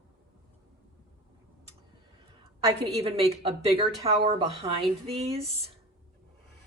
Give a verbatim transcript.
I can even make a bigger tower behind these